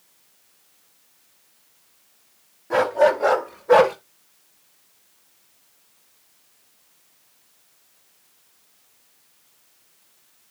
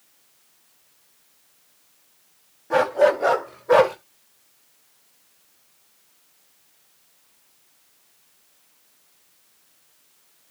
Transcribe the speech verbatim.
(no speech)